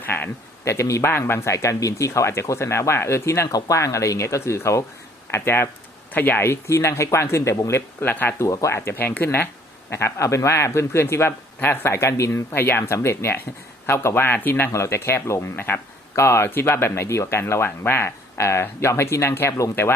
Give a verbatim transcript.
อาหารแต่จะมีบ้างบางสายการบินที่เขาอาจจะโฆษณาว่าเออที่นั่งเขากว้างอะไรอย่างเงี้ยก็คือเขาอาจจะขยายที่นั่งให้กว้างขึ้นแต่วงเล็บราคาตั๋วก็อาจจะแพงขึ้นนะนะครับเอาเป็นว่าเพื่อนๆที่ว่าถ้าสายการบินพยายามสำเร็จเนี่ยเท่ากับว่าที่นั่งของเราจะแคบลงนะครับก็คิดว่าแบบไหนดีกว่ากันระหว่างว่ายอมให้ที่นั่งแคบลงแต่ว่า